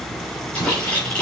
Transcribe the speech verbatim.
(no speech)